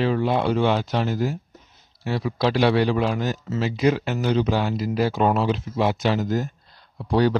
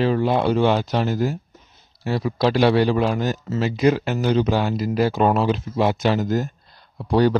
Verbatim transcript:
ഉള്ള ഒരു വാച്ചാണിത്. ഫ്ലിപ്കാർട്ടിൽ അവൈലബിൾ ആണ്. മെഗിർ എന്നൊരു ബ്രാൻഡിൻ്റെ ക്രോണോഗ്രാഫിക് വാച്ചാണിത്. അപ്പോൾ ഈ